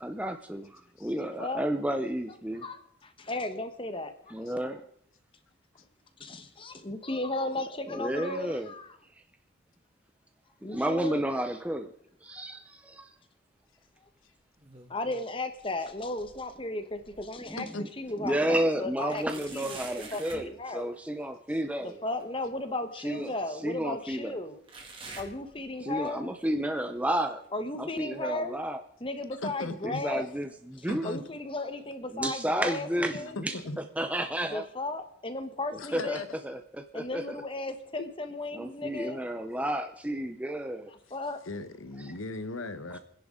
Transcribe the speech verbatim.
I got to. We are, well, everybody eats, B. Eric, don't say that. You all right? You feeding her enough chicken yeah. over there? My woman know how to cook. I didn't ask that. No, it's not period, Christy, because I didn't ask if she was how yeah, to cook. Yeah, my woman knows how to cook, so she gonna feed us. The fuck? No, what about she, you, though? She what gonna about feed you? Her. Are you feeding she her? Gonna, I'm gonna feed her a lot. Are you I'm feeding, feeding her? her a lot? Nigga, besides grass? Besides this dude. Are you feeding her anything besides, besides grass? Besides this. The fuck? And them parsley bits? And them little ass Tim Tim wings, I'm nigga? I'm feeding her a lot. She eat good. Fuck. Get, get it right, right?